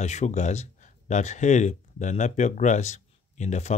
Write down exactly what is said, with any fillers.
are sugars that help the Napier grass in the farm